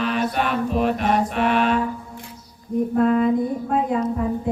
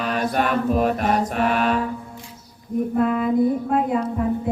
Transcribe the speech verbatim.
สัมพุทธัสสะอิมานิมะยังพันเต